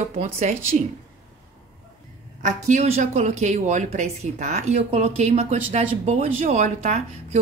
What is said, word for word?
o ponto certinho. Aqui eu já coloquei o óleo para esquentar e eu coloquei uma quantidade boa de óleo, tá? Porque